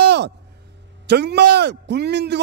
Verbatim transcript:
정말 국민들과